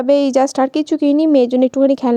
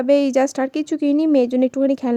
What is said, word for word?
তবে এই জাস্ট আর কিছুই কিনি, মেয়ের জন্য একটুখানি খেলনা